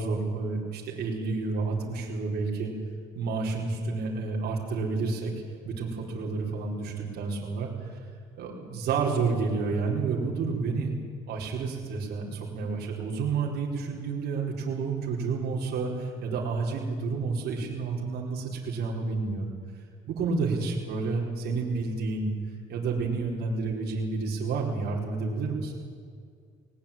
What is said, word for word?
zor işte elli euro, altmış euro belki maaşın üstüne arttırabilirsek bütün faturaları falan düştükten sonra zar zor geliyor yani ve bu durum beni aşırı strese sokmaya başladı. Uzun vadeyi düşündüğümde yani çoluğum çocuğum olsa ya da acil bir durum olsa işin altından nasıl çıkacağımı bilmiyorum. Bu konuda hiç böyle senin bildiğin ya da beni yönlendirebileceğin birisi var mı? Yardım edebilir misin?